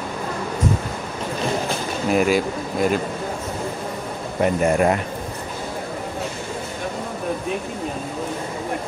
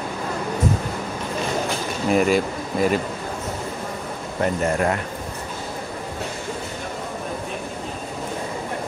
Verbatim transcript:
mirip-mirip bandara.